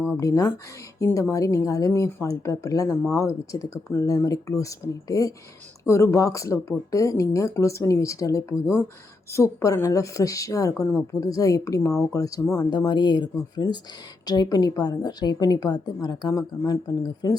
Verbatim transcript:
அப்படின்னா இந்த மாதிரி நீங்கள் அலுமினியம் ஃபாயில் பேப்பரில் அந்த மாவை வச்சதுக்கப்புறம் இந்த மாதிரி க்ளோஸ் பண்ணிவிட்டு ஒரு பாக்ஸில் போட்டு நீங்கள் க்ளோஸ் பண்ணி வச்சுட்டாலே போதும். சூப்பராக நல்லா ஃப்ரெஷ்ஷாக இருக்கும். நம்ம புதுசாக எப்படி மாவு குழச்சோமோ அந்த மாதிரியே இருக்கும் ஃப்ரெண்ட்ஸ். ட்ரை பண்ணி பாருங்கள். ட்ரை பண்ணி பார்த்து மறக்காமல் கமெண்ட் பண்ணுங்கள் ஃப்ரெண்ட்ஸ்.